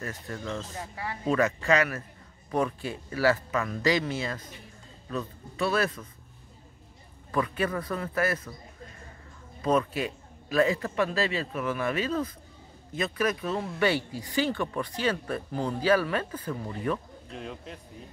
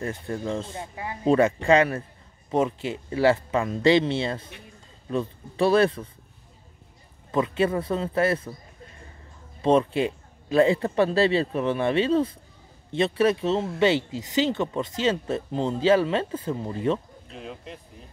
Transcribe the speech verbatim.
este, los huracanes. huracanes, porque las pandemias, los, todo eso. ¿Por qué razón está eso? Porque la, esta pandemia, el coronavirus, yo creo que un veinticinco por ciento mundialmente se murió. Yo digo que sí.